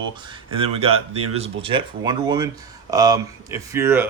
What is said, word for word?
And then we got the Invisible Jet for Wonder Woman. Um, if you're a